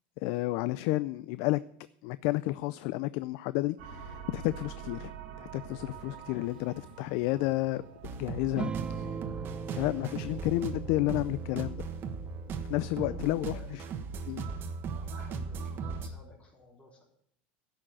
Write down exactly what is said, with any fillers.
آآ وعلشان يبقى لك مكانك الخاص في الأماكن المحددة دي، هتحتاج فلوس كتير، هتحتاج تصرف فلوس كتير، اللي أنت بقى تفتح عيادة وتجهّزها، فما فيش الإمكانية المادية اللي أنا أعمل الكلام ده. في نفس الوقت لو رُحت ش إمم.